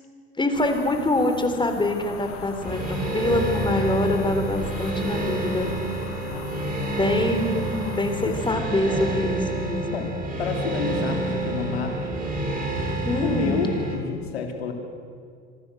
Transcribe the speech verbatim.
E foi muito útil saber que a adaptação é tranquila, por maior eu estava bastante na dúvida. Bem, bem sem saber sobre isso. Bom, para finalizar, no mapa, hum. eu, vinte e sete polegadas.